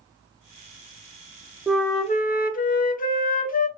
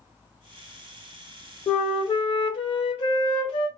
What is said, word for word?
(no speech)